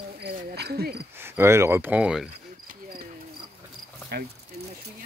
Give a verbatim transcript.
Elle, elle a trouvé. Ouais, elle reprend. Elle. Et puis, euh, ah oui. Elle m'a chouillé.